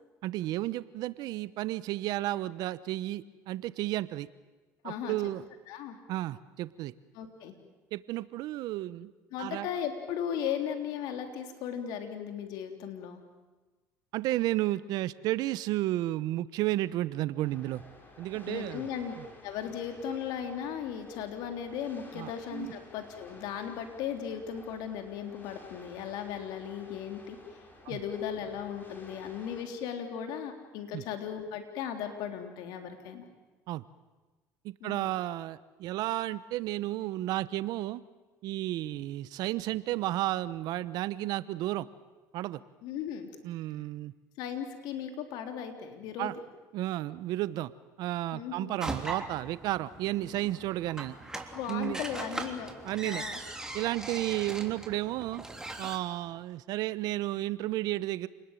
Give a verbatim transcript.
అంటే ఏమని చెప్తుందంటే, ఈ పని చెయ్యాలా? వద్దా? చెయ్యి అంటే చెయ్యంటది. ఆహా! అప్పుడు చెప్తదా? ఆ! చెప్తది. ఓకే. చెప్తున్నప్పుడు ఆరా మొదట ఎప్పుడు ఏ నిర్ణయం ఎలా తీసుకోవడం జరిగింది మీ జీవితంలో? అంటే నేను చ స్టడీసు ముఖ్యమైనటువంటిదనుకోండి ఇందులో. ఎందుకంటే నిజంగండి. ఎవరి జీవితంలో అయినా ఈ చదువనేదే ముఖ్య ఆ! దశ అని చెప్పొచ్చు. దాన్ని బట్టే జీవితం కూడా నిర్ణయింపబడుతుంది. ఎలా వెళ్ళాలి? ఏంటి? అవును. ఎదుగుదల ఎలా ఉంటుంది? అన్ని విషయాలు కూడా ఇంకా హ్మ్. చదువు బట్టే ఆధారపడి ఉంటాయి ఎవరికైనా. అవును. ఇక్కడ హ్మ్. ఎలా అంటే నేను నాకేమో ఈ సైన్స్ అంటే మహా వా దానికి నాకు దూరం. పడదు. హుహు. హ్మ్. సైన్స్‌కి మీకు పడదైతే ఆ! విరోధి. ఆ! విరుద్ధం. ఆహ్, హుహు. కంపరం, రోత, వికారం ఇయన్నీ సైన్స్ చూడగానే. ఇన్ని వాంతులు అన్నీను. అన్నీను. ఆ! ఇలాంటివి ఉన్నప్పుడేమో ఆహ్, సరే నేను ఇంటర్మీడియేట్ దగ్గర